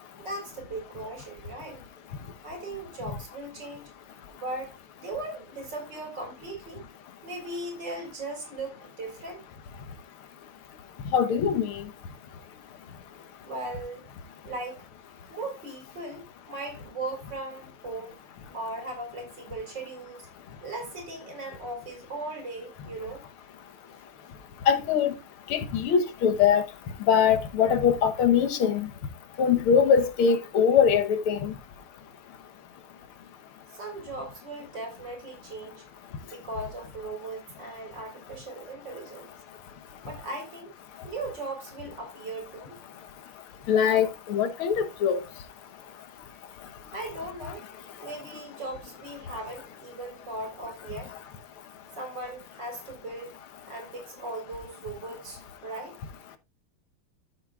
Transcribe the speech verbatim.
That's the big question, right? I think jobs will change, but they won't disappear completely. Maybe they'll just look different. How do you mean? Well, like more people might work from home or have a flexible schedules, less sitting in an office all day, you know. I could get used to that, but what about automation? Won't robots take over everything? Some jobs will definitely change because of robots and artificial intelligence. But I think new jobs will appear too. Like, what kind of jobs? I don't know. Maybe jobs we haven't even thought of yet. Someone has to build and fix all those robots, right?